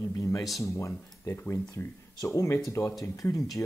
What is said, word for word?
U B Mason one that went through. So all metadata, including geo